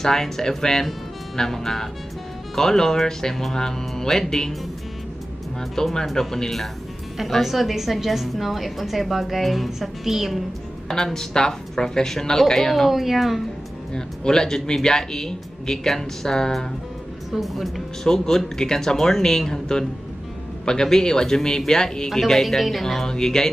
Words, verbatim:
sign sa event na mga colors sa imong wedding, matuman ra po nila. And like, also they suggest mm, no if unsay bagay mm, sa team. Kanan staff professional oh, kayo no. Oh yeah. Yeah. Wala jud mi biyae gikan sa so good. So good gikan sa morning hangtod paggabi wa jud mi biyae giguidean oh giguide